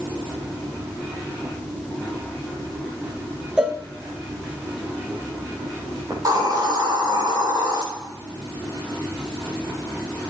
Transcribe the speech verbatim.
(no speech)